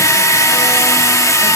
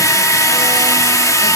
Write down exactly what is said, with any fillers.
(no speech)